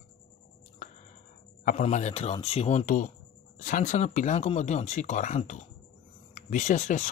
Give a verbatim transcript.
ଆପଣମାନେ ଏଥିରେ ଅଂଶୀ ହୁଅନ୍ତୁ। ସାନ ସାନ ପିଲାଙ୍କୁ ମଧ୍ୟ ଅଂଶୀ କରାନ୍ତୁ। ବିଶେଷରେ